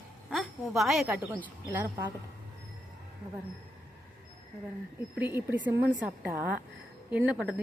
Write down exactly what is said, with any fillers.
ஆ உன் வாயை காட்டு கொஞ்சம் எல்லாரும் பார்க்கட்டும். பாருங்க பாருங்க இப்படி இப்படி செம்மண் சாப்பிட்டா என்ன பண்ணுறது?